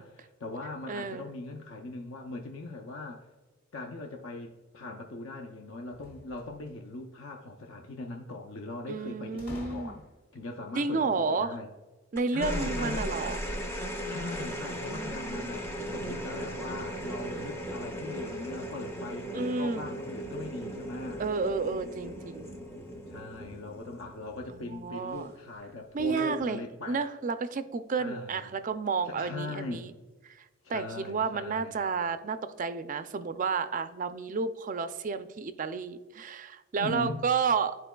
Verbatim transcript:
แต่ว่ามันอาจจะต้องมีเงื่อนไขนิดนึงว่าเหมือนจะมีเงื่อนไขว่าการที่เราจะไปผ่านประตูได้เนี่ยอย่างน้อยเราต้องเราต้องได้เห็นรูปภาพของสถานที่นั้นๆก่อนหรือเราได้เคยไปที่นี่ก่อนถึงจะสามารถจริงเหรอในเรื่องมันอะหรออืมเออเออเออจริงจริงใช่เราก็ต้องเราก็จะปริ้นปริ้นรูปถ่ายแบบไม่ยากเลยเนอะเราก็แค่ Google อ่ะแล้วก็มองเอาอันนี้อันนี้แต่คิดว่ามันน่าจะน่าตกใจอยู่นะสมมุติว่าอ่ะเรามีรูปโคลอสเซียมที่อิตาลีแล้วเราก็